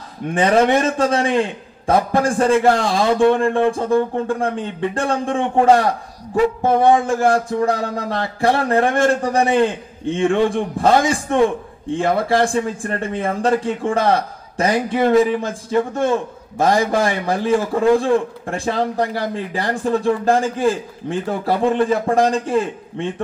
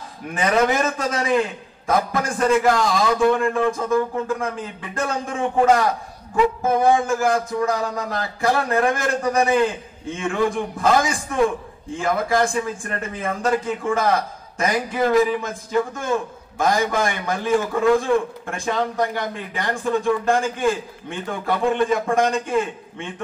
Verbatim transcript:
నెరవేరుతుందని తప్పనిసరిగా ఆదోనిలో చదువుకుంటున్న మీ బిడ్డలందరూ కూడా గొప్పవాళ్లుగా చూడాలన్న నా కల నెరవేరుతుందని ఈ రోజు భావిస్తూ ఈ అవకాశం ఇచ్చినట్టు మీ అందరికీ కూడా థ్యాంక్ యూ వెరీ మచ్ చెబుతూ బాయ్ బాయ్. మళ్ళీ ఒక రోజు ప్రశాంతంగా మీ డాన్సులు చూడడానికి, మీతో కబుర్లు చెప్పడానికి, మీతో